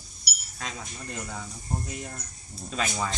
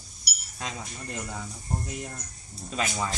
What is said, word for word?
hai mặt nó đều là nó có cái cái bề ngoài